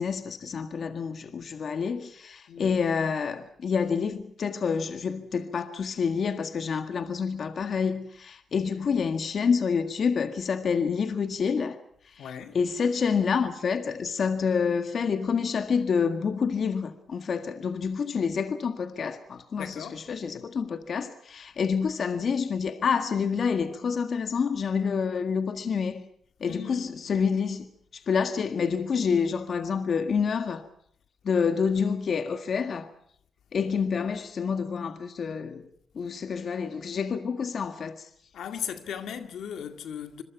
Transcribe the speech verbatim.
business parce que c'est un peu là-dedans où je, où je veux aller. Et euh, il y a des livres, peut-être, je, je vais peut-être pas tous les lire parce que j'ai un peu l'impression qu'ils parlent pareil. Et du coup, il y a une chaîne sur YouTube qui s'appelle Livre Utile. Ouais. Et cette chaîne-là, en fait, ça te fait les premiers chapitres de beaucoup de livres, en fait. Donc, du coup, tu les écoutes en podcast. En tout cas, moi, c'est ce que je fais, je les écoute en podcast. Et du coup, ça me dit, je me dis, ah, ce livre-là, il est trop intéressant, j'ai envie de le, le continuer. Et du coup, celui-ci, je peux l'acheter. Mais du coup, j'ai, genre, par exemple, une heure de, d'audio qui est offert et qui me permet justement de voir un peu ce, où c'est que je vais aller. Donc, j'écoute beaucoup ça, en fait. Ah oui, ça te permet de, de, de